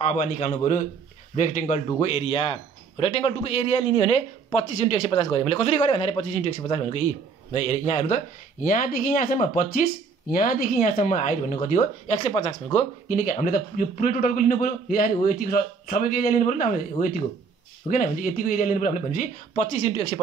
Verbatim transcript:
अब निकाल्नु पर्यो रेक्टेंगल टू को एरिया रेक्टेंगल टू को एरिया लिने भने पच्चीस इन्टु एक सय पचास गरेँ मैले कसरी गरेँ भन्दाखेरि पच्चीस इन्टु एक सय पचास भनेको यी यहाँ हेर्नु त यहाँदेखि यहाँसम्म पच्चीस यहाँदेखि यहाँसम्म हाइट भन्नु कति हो एक सय पचास भनेको किनकि हामीले त यो पुरै टोटलको लिनु पर्यो यहाँ हो यतिको सबैको एरिया लिनु पर्यो नि हामीले हो यतिको हो किन भने यतिको एरिया लिनु पर्यो हामीले भनेपछि पच्चीस इन्टु एक सय